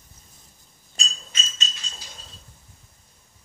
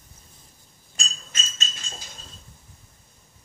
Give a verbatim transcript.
(no speech)